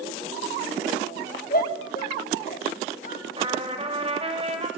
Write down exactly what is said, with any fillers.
(no speech)